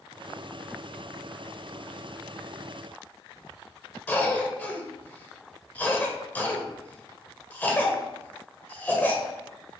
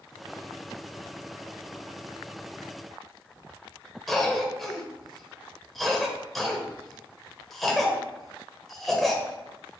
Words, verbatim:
(no speech)